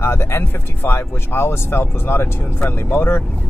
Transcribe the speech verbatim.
Uh, the N fifty-five, which I always felt was not a tune-friendly motor.